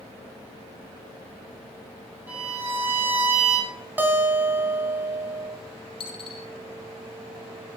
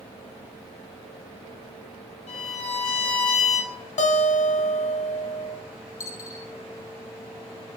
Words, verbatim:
(no speech)